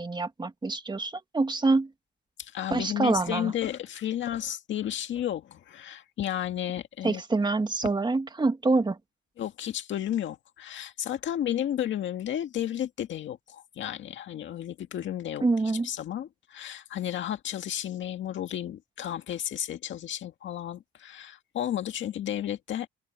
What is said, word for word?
yapmak mı istiyorsun yoksa Aaa, benim başka alandan mı? mesleğimde freelance diye bir şey yok. Yani, eee Tekstil mühendisi olarak. Ha, doğru. Yok, hiç bölüm yok. Zaten benim bölümümde devlette de yok. Yani, hani, öyle bir bölüm de yoktu hiçbir Hımm. zaman. Hani, rahat çalışayım, memur olayım, K P S S çalışayım falan olmadı. Çünkü devlette